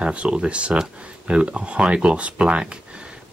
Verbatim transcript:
have sort of this uh, you know, high gloss black